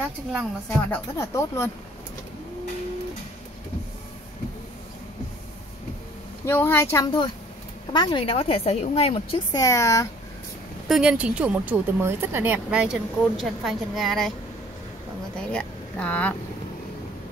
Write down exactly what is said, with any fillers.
Các chức năng của xe hoạt động rất là tốt luôn. Nhô hai trăm thôi. Các bác nhà mình đã có thể sở hữu ngay một chiếc xe tư nhân chính chủ, một chủ từ mới rất là đẹp. Đây, chân côn, chân phanh, chân ga đây. Mọi người thấy đấy ạ. Đó.